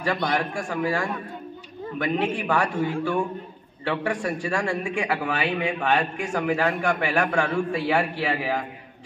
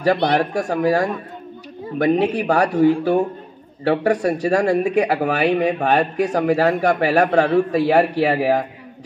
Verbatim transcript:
जब भारत का संविधान बनने की बात हुई तो डॉक्टर सच्चिदानंद के अगुवाई में भारत के संविधान का पहला प्रारूप तैयार किया गया।